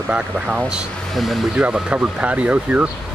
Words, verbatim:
the back of the house. And then we do have a covered patio here